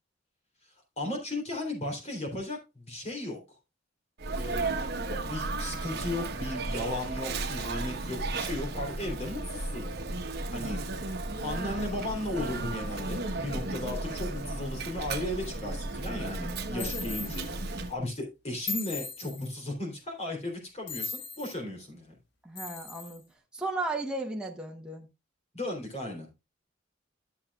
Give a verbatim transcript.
Ama çünkü hani başka yapacak bir şey yok. Bir sıkıntı yok, bir yalan yok, ihanet yok, bir şey yok. Abi evde mutsuzsun. Hani annenle babanla olur bu genelde. Bir noktada artık çok mutsuz olursun ve ayrı eve çıkarsın falan yani. Yaş gelince. Abi işte eşinle çok mutsuz olunca ayrı eve çıkamıyorsun, boşanıyorsun yani. He, anladım. Sonra aile evine döndün. Döndük aynen.